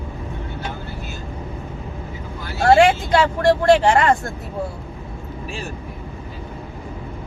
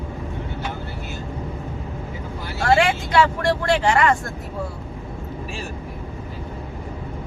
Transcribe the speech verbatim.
अरे ती काय पुढे पुढे घरा असत ती बघ पुढे